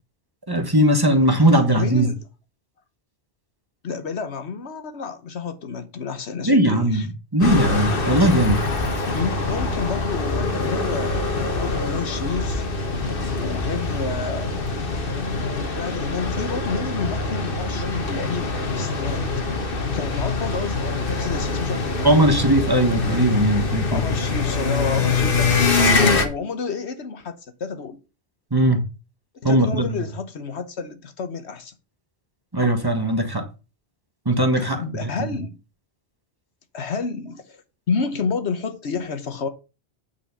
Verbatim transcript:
آه، في مثلا محمود عبد مين العزيز. ال... لا ب- لا ما... ما لا مش هحطه من من احسن الناس في ليه يا عم؟ التاريخ. ليه يا عم؟ والله جامد. م- ممكن برضو غير ممكن نور الشريف، وغير بعد الإمام في برضه مين الممثل المصري اللعيب السنوات كان معاك برضه أوي صغير بس ناسي اسمه، مش عارف كان عمر مين. الشريف، ايوه تقريبا يعني كان عمر فاكر. الشريف صغير، عمر الشريف ده وهم دول ايه، إيه دي المحادثه الثلاثه دول. امم. الثلاثه هم دول هم دول اللي اتحطوا في المحادثه اللي تختار مين احسن. ايوه فعلا عندك حق. انت عندك حق في الحته دي. هل هل ممكن برضه نحط يحيى الفخراني